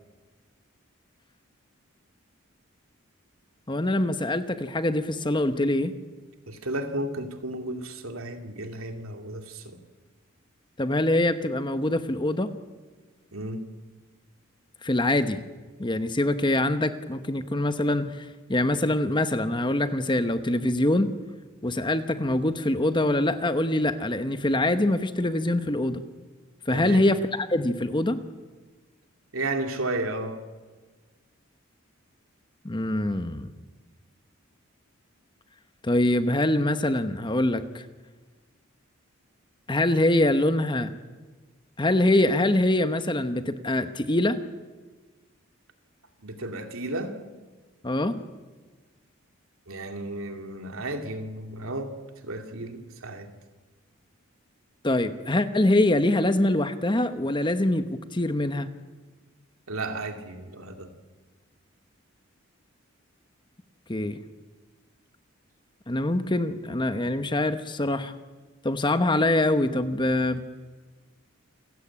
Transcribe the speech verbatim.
هو انا لما سألتك الحاجة دي في الصلاة قلت لي ايه؟ قلت لك ممكن تكون موجودة في الصالة عادي، ايه اللي هيمنع موجودة في الصالة؟ طب هل هي بتبقى موجودة في الأوضة؟ مم. في العادي. يعني سيبك، هي عندك ممكن يكون مثلا، يعني مثلا مثلا هقول لك مثال، لو تلفزيون وسألتك موجود في الأوضة ولا لأ، قول لي لأ، لأن في العادي مفيش تلفزيون في الأوضة. فهل هي في يعني العادي في الأوضة؟ يعني شوية اه. مم. طيب هل مثلا هقول لك، هل هي لونها، هل هي هل هي مثلا بتبقى تقيلة؟ بتبقى تقيلة. اه. يعني عادي، اه بتبقى تقيلة ساعات. طيب هل هي ليها لازمة لوحدها ولا لازم يبقوا كتير منها؟ لا عادي لوحدها. اوكي. انا ممكن، انا يعني مش عارف الصراحة. طب صعبها عليا قوي. طب آه،